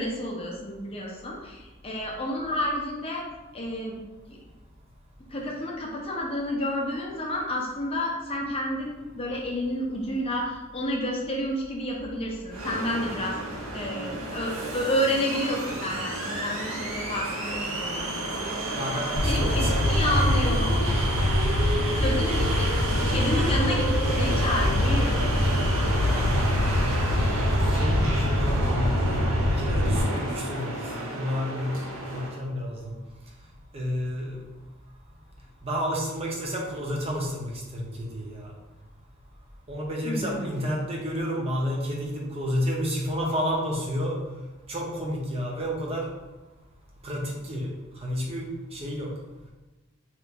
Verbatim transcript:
oluyorsunuz biliyorsun. Eee, onun haricinde, eee, kakasını kapatamadığını gördüğün zaman aslında sen kendin böyle elinin ucuyla ona gösteriyormuş gibi yapabilirsin. Senden de biraz, eee, ö ö öğrenebiliyorsun benden. Öğrendiğin şeyleri aslında senin kesin iyi anlıyorum. Sözünü kedinin yanına gidip seni çağırıyor. Ben alıştırmak istesem klozete alıştırmak isterim kediyi ya. Onu becersem internette görüyorum bazen kedi gidip klozete bir sifona falan basıyor. Çok komik ya ve o kadar pratik ki hani hiçbir şey yok.